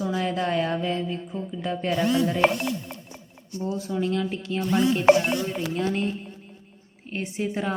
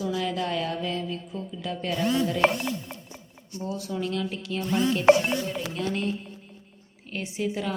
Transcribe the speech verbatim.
ਸੋਹਣਾ ਇਹਦਾ ਆਇਆ ਵੈ। ਵੇਖੋ ਕਿੱਡਾ ਪਿਆਰਾ ਕਲਰ ਹੈ। ਬਹੁਤ ਸੋਹਣੀਆਂ ਟਿੱਕੀਆਂ ਬਣ ਕੇ ਤਿਆਰ ਹੋ ਰਹੀਆਂ ਨੇ। ਇਸੇ ਤਰ੍ਹਾਂ